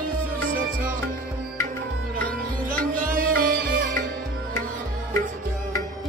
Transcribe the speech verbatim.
(no speech)